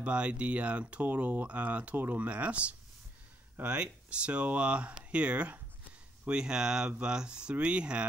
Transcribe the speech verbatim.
by the uh, total uh, total mass. All right, so uh, here we have uh, three halves.